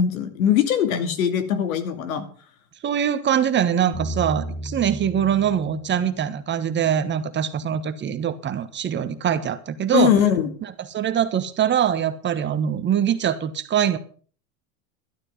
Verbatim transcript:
んつうの、麦茶みたいにして入れた方がいいのかな？そういう感じだよね。なんかさ、常日頃飲むお茶みたいな感じで、なんか確かその時どっかの資料に書いてあったけうど、んうん。なんかそれだとしたら、やっぱりあの、麦茶と近いの